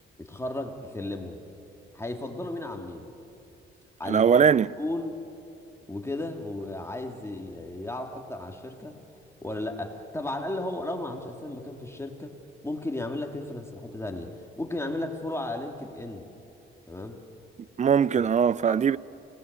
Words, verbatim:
يتخرج يكلمهم، هيفضلوا مين عن مين؟ الاولاني يكون وكده وعايز يعرف اكتر عن الشركه ولا لا؟ طب على الاقل هو لو ما عندوش اساسا مكان في الشركه ممكن يعمل لك ريفرنس في حته ثانيه، ممكن يعمل لك فولو على لينكد ان. تمام، ممكن اه فدي